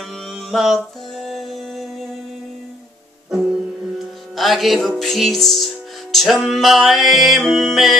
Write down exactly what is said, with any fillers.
Mother, I gave a piece to my man.